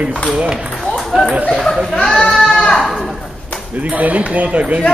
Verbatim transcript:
Isso lá. Essa é a gangue. De vez em quando encontra a gangue.